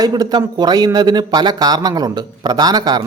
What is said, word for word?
പിടുത്തം കുറയുന്നതിന് പല കാരണങ്ങളുണ്ട്. പ്രധാന കാരണം